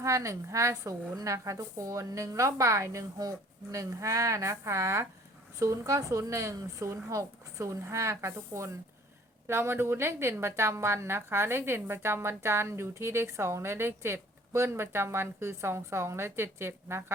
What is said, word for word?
ห้าหนึ่งห้าศูนย์นะคะทุกคนหนึ่งรอบบ่ายหนึ่งหกหนึ่งห้านะคะศูนย์ก็ศูนย์หนึ่งศูนย์หกศูนย์ห้าค่ะทุกคนเรามาดูเลขเด่นประจำวันนะคะเลขเด่นประจำวันจันทร์อยู่ที่เลขสองและเลขเจ็ดเบิ้ลประจำวันคือสองสองและเจ็ดเจ็ดนะคะ